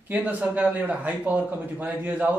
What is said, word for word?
केन्द्र सरकारले एउटा हाई पावर कमिटी बनाइदिए जाओस्।